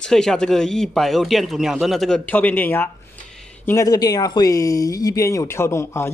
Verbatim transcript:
测一下这个一百欧电阻两端的这个跳变电压，应该这个电压会一边有跳动啊。